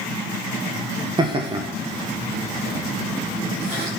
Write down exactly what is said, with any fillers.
(no speech)